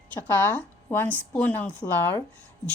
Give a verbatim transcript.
Tsaka one spoon ng flour.